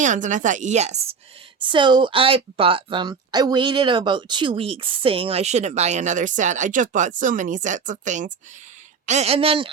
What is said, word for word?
And I thought, yes. So I bought them. I waited about two weeks saying I shouldn't buy another set. I just bought so many sets of things. And, and then